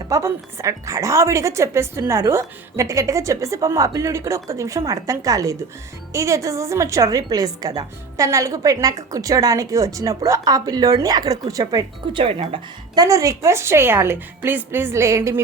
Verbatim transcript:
పాపం హడావిడిగా చెప్పేస్తున్నారు, గట్టి గట్టిగా చెప్పేసి పాపం ఆ పిల్లడికి కూడా ఒక్క నిమిషం అర్థం కాలేదు. ఇది వచ్చేసి మా చొర్రీ ప్లేస్ కదా, తను నలుగు పెట్టినాక కూర్చోడానికి వచ్చినప్పుడు ఆ పిల్లోడిని అక్కడ కూర్చోపెట్టి కూర్చోబెట్టినప్పుడు తను రిక్వెస్ట్ చేయాలి, ప్లీజ్ ప్లీజ్ లేండి, మీ